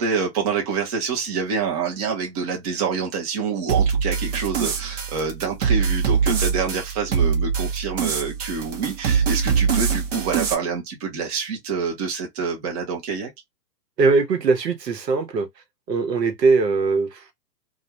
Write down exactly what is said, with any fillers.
euh, pendant la conversation s'il y avait un, un lien avec de la désorientation ou en tout cas quelque chose euh, d'imprévu. Donc euh, ta dernière phrase me, me confirme euh, que oui. Est-ce que tu peux du coup voilà parler un petit peu de la suite euh, de cette euh, balade en kayak? Eh bah, écoute, la suite, c'est simple. On on était, heu,